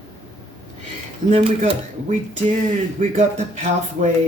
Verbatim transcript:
And then we got, we did, we got the pathway